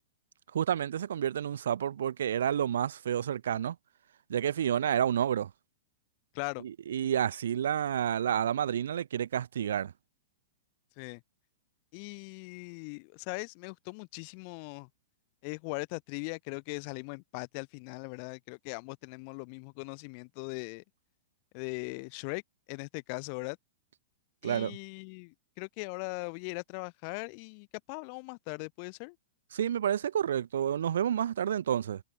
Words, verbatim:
Justamente se convierte en un sapo porque era lo más feo cercano, ya que Fiona era un ogro. Claro, Y, y así la, la hada madrina le quiere castigar. sí. Y, ¿sabes? Me gustó muchísimo eh, jugar esta trivia. Creo que salimos empate al final, ¿verdad? Creo que ambos tenemos los mismos conocimientos de, de Shrek, en este caso, ¿verdad? Claro. Y creo que ahora voy a ir a trabajar y capaz hablamos más tarde, ¿puede ser? Sí, me parece correcto. Nos vemos más tarde entonces.